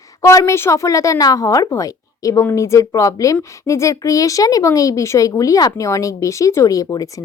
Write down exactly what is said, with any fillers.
কর্মের সফলতা না হওয়ার ভয় এবং নিজের প্রবলেম, নিজের ক্রিয়েশন এবং এই বিষয়গুলি আপনি অনেক বেশি জড়িয়ে পড়েছেন।